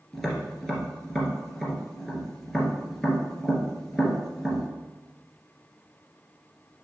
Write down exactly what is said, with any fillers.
(no speech)